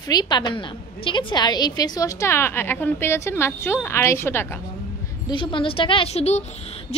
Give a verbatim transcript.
Free পাবেন না, ঠিক আছে। আর এই ফেস ওয়াশটা এখন পেয়ে যাচ্ছেন মাত্র আড়াইশো টাকা, দুশো পঞ্চাশ টাকা। শুধু